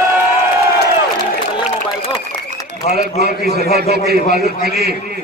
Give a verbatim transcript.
भारत माँ की सरहदों की हिफाजत के लिए